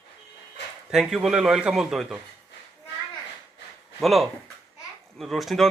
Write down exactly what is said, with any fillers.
thank you বলে loyal কাম বলতে হয়তো বলো রোশনি